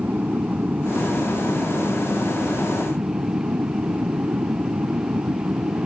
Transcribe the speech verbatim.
(no speech)